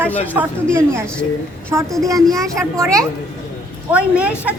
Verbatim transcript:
শর্ত দিয়ে নিয়ে আসে শর্ত দিয়ে নিয়ে আসার পরে ওই মেয়ের সাথে